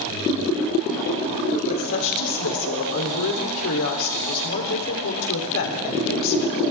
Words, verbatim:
Such dismissal of unworthy curiosity was more difficult to effect than to expect.